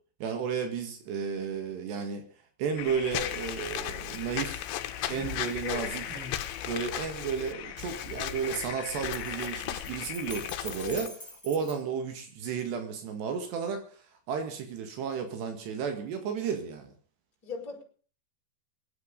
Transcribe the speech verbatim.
Yani oraya biz e, yani en böyle e, naif, en böyle nazik, böyle en böyle çok yani böyle sanatsal ruhu gelişmiş birisini bile oturtsak oraya, o adam da o güç zehirlenmesine maruz kalarak aynı şekilde şu an yapılan şeyler gibi yapabilir yani. Yapabilir.